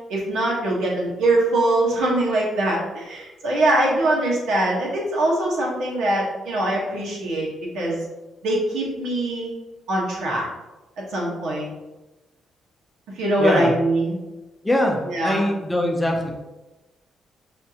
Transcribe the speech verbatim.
If not, you'll get an earful, something like that. So yeah, I do understand. And it's also something that, you know, I appreciate because they keep me on track at some point, if you know what I Yeah, mean. yeah, Yeah. I know exactly.